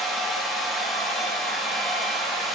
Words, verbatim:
(no speech)